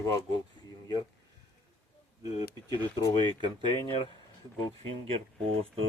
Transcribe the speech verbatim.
Goldfinger, пятилитровый контейнер Goldfinger по сто